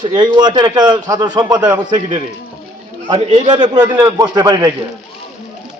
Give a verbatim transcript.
এই ওয়ার্ডের একটা সাধারণ সম্পাদক এবং সেক্রেটারি, আমি এইভাবে কোনোদিন বসতে পারি নাকি?